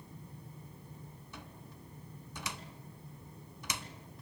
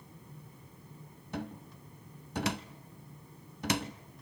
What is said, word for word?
(no speech)